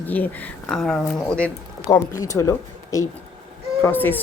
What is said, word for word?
গিয়ে ওদের কমপ্লিট হলো এই প্রসেস।